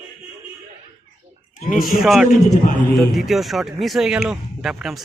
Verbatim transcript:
miss shot, তো দ্বিতীয় shot miss হয়ে গেল ডাবগ্রাম